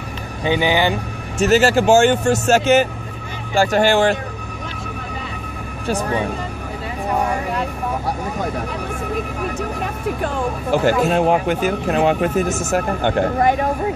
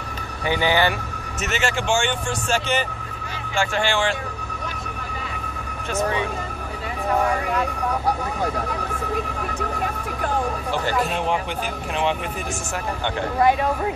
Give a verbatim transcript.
Hey, Nan. Do you think I could borrow you for a second? Doctor Hayworth? Just one. We do have to go. Okay, can I walk with you? Can I walk with you just a second? Okay. Right over here.